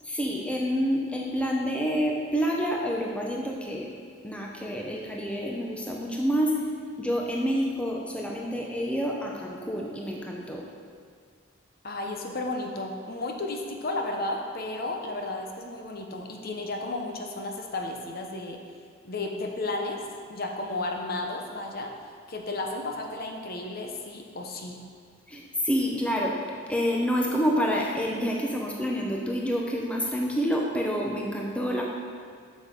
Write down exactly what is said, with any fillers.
Sí, en el plan de playa, Europa siento que nada que ver, el Caribe me gusta mucho más. Yo en México solamente he ido a Cancún y me encantó. Ay, es súper bonito, muy turístico, la verdad, pero la verdad es que es muy bonito y tiene ya como muchas zonas establecidas de, de, de planes, ya como armados, vaya, que te la hacen pasártela increíble sí o sí. Sí, claro, eh, no es como para el viaje que estamos planeando tú y yo, que es más tranquilo, pero me encantó la